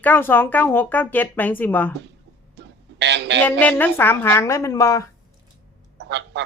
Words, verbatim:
เก้าสองเก้าหกเก้าเจ็ดแปลงสิบ่แม่นแม่นเน้นทั้งสามหางเลยมันบ่ครับครับ